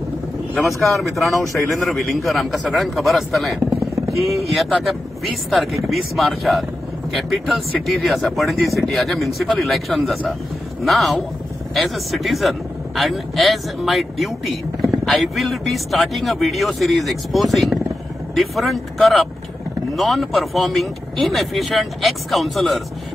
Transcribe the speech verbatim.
नमस्कार मित्रांनो, शैलेंद्र वेलिंगकर. आमकां सगळ्यांक खबर आसतलें की येता त्या वीस तारखेक वीस मार्चाक कॅपिटल सिटी जी आसा पणजी सिटी हाजे म्युनिसिपल इलेक्शन्स आसा. नाव as a citizen and as my duty I will be starting a video series exposing different corrupt, non-performing, inefficient ex-councillors